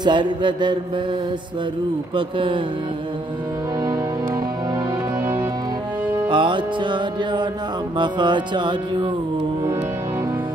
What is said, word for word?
सर्वधर्म स्वरूपक आचार्याणां महाचार्यो